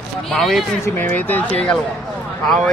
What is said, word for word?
మా వైపు నుంచి మేమైతే చేయగలం.